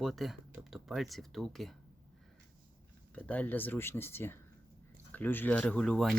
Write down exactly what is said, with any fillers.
роботи, тобто пальці, втулки, педаль для зручності, ключ для регулювання.